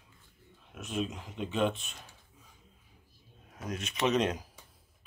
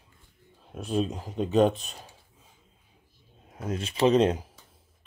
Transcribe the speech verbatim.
There's the, the guts, and you just plug it in.